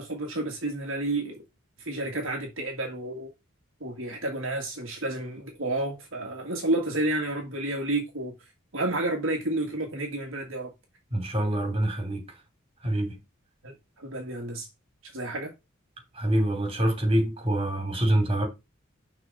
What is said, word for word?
خد شوية بس بإذن الله ليه في شركات عادي بتقبل و... وبيحتاجوا ناس مش لازم واو، فنسأل الله التسهيل يعني يا رب ليا وليك و... واهم حاجه ربنا يكرمني ويكرمك ونهج من البلد دي يا رب. ان شاء الله ربنا يخليك حبيبي. حبيب قلبي يا هندسه، مش زي حاجه حبيبي والله اتشرفت بيك ومبسوط انت